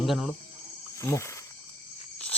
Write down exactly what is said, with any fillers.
ಹಂಗ ನೋಡು ಅಮ್ಮ